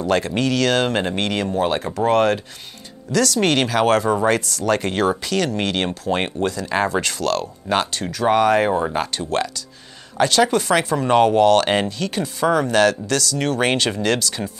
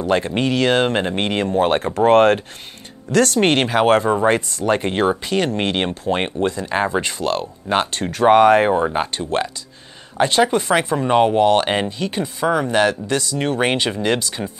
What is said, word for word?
like a medium, and a medium more like a broad. This medium, however, writes like a European medium point with an average flow, not too dry or not too wet. I checked with Frank from Narwhal, and he confirmed that this new range of nibs conf